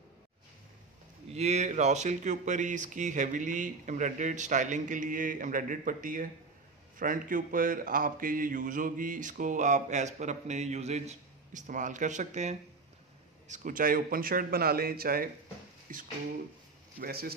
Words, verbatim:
ये राव सिल्क के ऊपर ही इसकी हेवीली एम्ब्रॉयडर्ड स्टाइलिंग के लिए एम्ब्रॉयडर्ड पट्टी है। फ्रंट के ऊपर आपके ये यूज़ होगी, इसको आप एज़ पर अपने यूजेज इस्तेमाल कर सकते हैं। इसको चाहे ओपन शर्ट बना लें, चाहे इसको वैसे